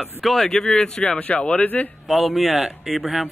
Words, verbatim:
Go ahead, give your Instagram a shout. What is it? Follow me at Abraham